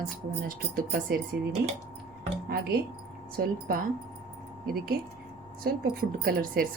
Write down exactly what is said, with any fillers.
ಒಂದು ಸ್ಪೂನಷ್ಟು ತುಪ್ಪ ಸೇರಿಸಿದ್ದೀನಿ. ಹಾಗೆ ಸ್ವಲ್ಪ ಇದಕ್ಕೆ ಸ್ವಲ್ಪ ಫುಡ್ ಕಲರ್ ಸೇರಿಸಿ